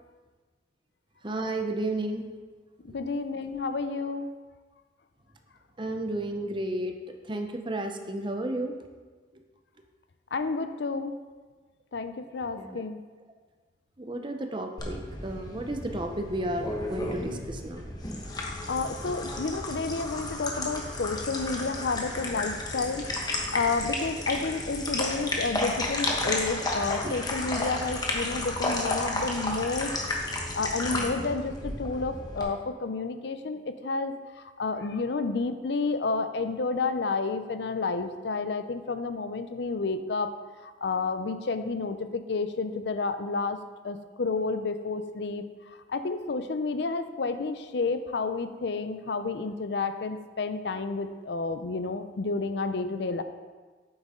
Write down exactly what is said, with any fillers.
Hi, good evening. Good evening. How are you? I'm doing great. Thank you for asking. How are you? I'm good too. Thank you for asking. What are the topic? Uh, what is the topic we are going to discuss now? Uh, so, you know, today we are going to talk about social media habits and lifestyle uh, because I think in today's uh, digital age, uh, social media has, you know, become one of the most, uh, I mean, more than just a tool of uh, for communication. It has, uh, you know, deeply uh, entered our life and our lifestyle. I think from the moment we wake up, uh, we check the notification to the ra- last uh, scroll before sleep. I think social media has quietly shaped how we think, how we interact, and spend time with, uh, you know, during our day to day life.